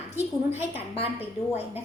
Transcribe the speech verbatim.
ที่ครูนุ่นให้การบ้านไปด้วยนะคะ